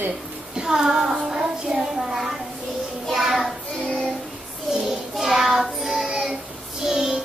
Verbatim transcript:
头二卷八，洗饺子，洗饺子。